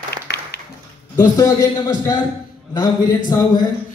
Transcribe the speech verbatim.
दोस्तों अगेन नमस्कार, नाम वीरेंद्र साहू है।